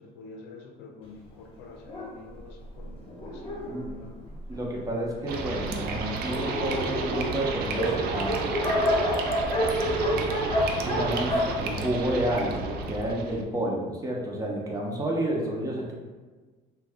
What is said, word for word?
se podía hacer eso, pero con incorporación de amigos por Skype, ¿verdad? Lo que pasa es que, bueno, un cubo de agua, queda en el polvo, ¿cierto? O sea, le queda un sólido y el sólido se